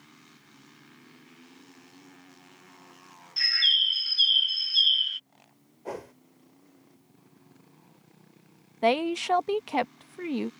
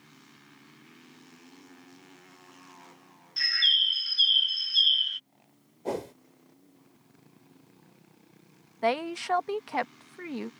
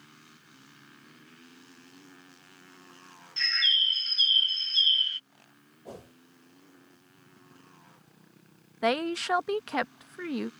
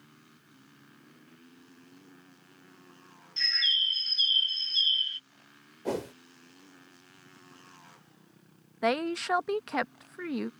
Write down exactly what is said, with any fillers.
They shall be kept for you.